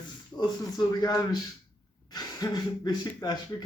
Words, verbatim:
Asıl soru gelmiş. Beşiktaş mı?